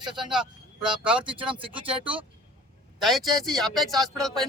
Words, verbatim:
ప్రవర్తించడం సిగ్గుచేటు. దయచేసి అపెక్స్ హాస్పిటల్ పైన